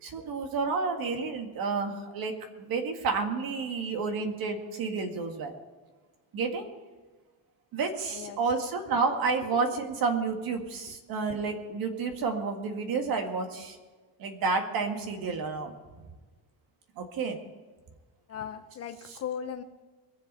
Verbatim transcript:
So those are all really uh, like very family oriented serials as well. Getting, which Yes. also now I watch in some YouTube's uh, like YouTube, some of the videos I watch like that time serial around. Okay. Uh, like Kolam.